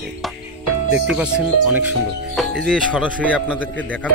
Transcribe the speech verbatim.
দেখতে পাচ্ছেন অনেক সুন্দর। এই যে সরাসরি আপনাদেরকে দেখা